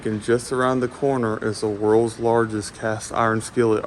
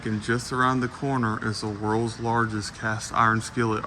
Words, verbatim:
And just around the corner is the world's largest cast iron skillet.